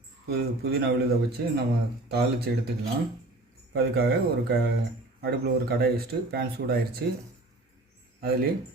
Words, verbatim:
புது புதினா விழுதை வச்சு நம்ம தாளித்து எடுத்துக்கலாம். அதுக்காக ஒரு க அடுப்பில் ஒரு கடாய் வச்சுட்டு பேன் சூடாயிருச்சு. அதிலே